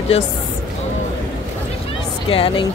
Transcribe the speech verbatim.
Just scanning